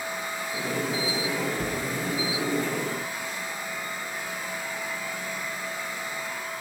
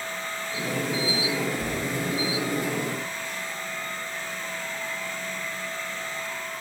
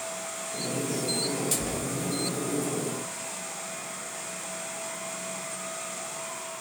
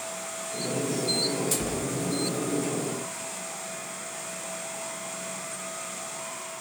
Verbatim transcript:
(no speech)